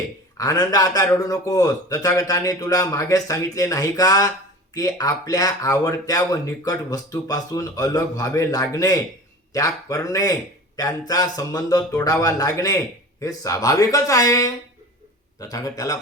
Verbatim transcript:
आनंद आता रडू नकोस. तथागताने तुला मागेच सांगितले नाही का की आपल्या आवडत्या व निकट वस्तूपासून अलग व्हावे लागणे, त्याग करणे, त्यांचा संबंध तोडावा लागणे हे स्वाभाविकच आहे. तथागत त्याला